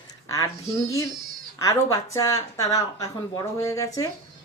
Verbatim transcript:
আর ধিঙ্গির আরও বাচ্চা তারা এখন বড় হয়ে গেছে।